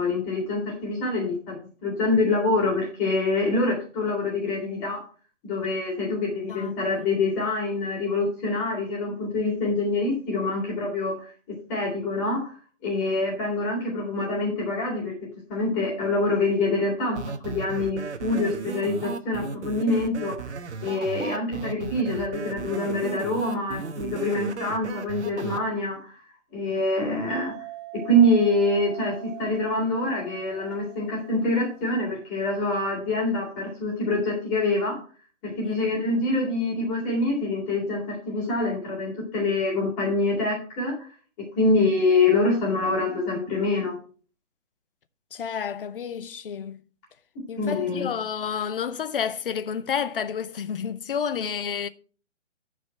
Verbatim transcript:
l'intelligenza artificiale gli sta distruggendo il lavoro perché loro è tutto un lavoro di creatività, dove sei tu che devi pensare a Esatto. dei design rivoluzionari, sia da un punto di vista ingegneristico, ma anche proprio estetico, no? E vengono anche profumatamente pagati perché giustamente è un lavoro che richiede in realtà un sacco di anni di studio, specializzazione, approfondimento e anche sacrificio, cioè tu sei dovuto andare da Roma, hai finito prima in Francia, poi in Germania e, e quindi cioè, si sta ritrovando ora che l'hanno messo in cassa integrazione perché la sua azienda ha perso tutti i progetti che aveva, perché dice che nel giro di tipo sei mesi l'intelligenza artificiale è entrata in tutte le compagnie tech e quindi loro stanno lavorando sempre meno. Cioè, capisci? Infatti io Quindi non so se essere contenta di questa invenzione